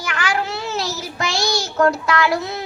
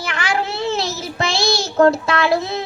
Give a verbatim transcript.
யாரும் நெகிழ்ப்பை கொடுத்தாலும்